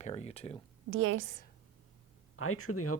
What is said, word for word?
pair you two. D-Ace. I truly hope